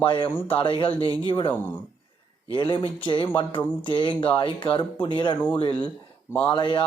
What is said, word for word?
பயம் தடைகள் நீங்கிவிடும். எலுமிச்சை மற்றும் தேங்காய் கருப்பு நிற நூலில் மாலையா